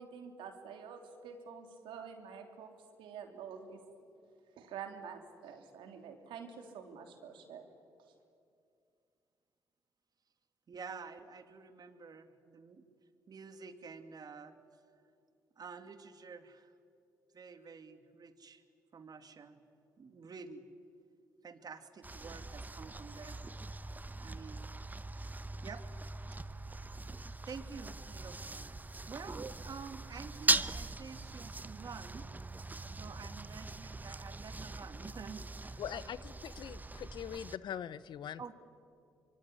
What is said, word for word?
in Dostoevsky, Tolstoy, Mayakovsky, and all these grandmasters. Anyway, thank you so much for sharing. Yeah, I, I do remember the music and uh, uh, literature, very, very rich from Russia. Really fantastic work has come from there. I mean, yep. Thank you. Well, um, Angela says she has to run, so I'm gonna I'll let her run. Well, I, I can quickly quickly read the poem if you want. Oh.